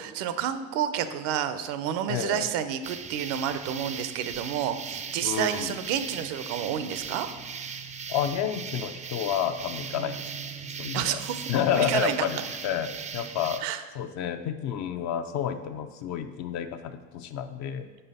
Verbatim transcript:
その観光客がその物珍しさに行くっていうのもあると思うんですけれども、実際にその現地の人とかも多いんですか？あ、現地の人は多分行かないです。あ、そう、行かないんだ。やっぱり、えー、やっぱそうですね。北京はそうは言ってもすごい近代化された都市なんで。